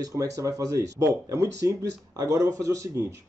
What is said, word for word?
Como é que você vai fazer isso? Bom, é muito simples. Agora eu vou fazer o seguinte.